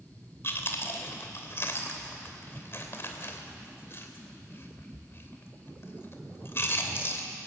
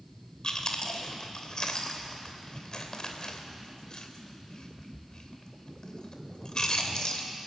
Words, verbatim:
(no speech)